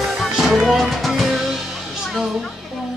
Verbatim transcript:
There's no one here, there's no one.